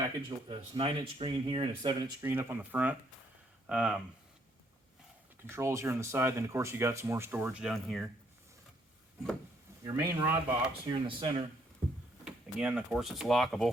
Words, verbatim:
package, a nine inch screen here and a seven inch screen up on the front. Um, controls here on the side, then of course you got some more storage down here. Your main rod box here in the center, again, of course it's lockable.